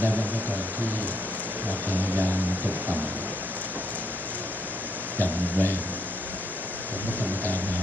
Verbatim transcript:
และบรรยากาศที่ราคายางตกต่ำอย่างแรงผมก็กรรมการมา